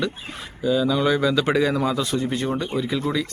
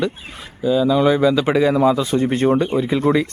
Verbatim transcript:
ഞങ്ങളുമായി ബന്ധപ്പെടുക എന്ന് മാത്രം സൂചിപ്പിച്ചുകൊണ്ട് ഒരിക്കൽ കൂടി